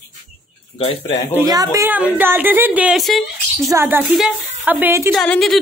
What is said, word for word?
Guys prank हो गया। यहाँ पे हम डालते थे डेढ़ से ज्यादा, ठीक है। अब बेहती डालेंगे तो